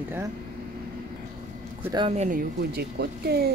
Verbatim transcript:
그 다음에는 요거 이제 꽃대